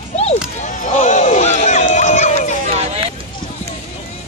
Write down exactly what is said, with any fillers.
Oh!